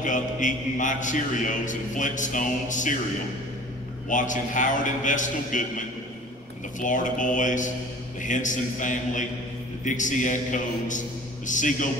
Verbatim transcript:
up eating my Cheerios and Flintstones cereal, watching Howard and Vestal Goodman, and the Florida Boys, the Henson family, the Dixie Echoes, the Seagull